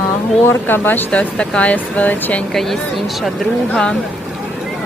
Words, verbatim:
Горка, бачите, ось така є величенька, є інша, друга.